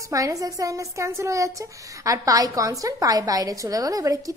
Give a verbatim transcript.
Minus x minus cancel হয়ে যাচ্ছে আর পাই constant, পাই বাইরে চলে গেল। এবারে কি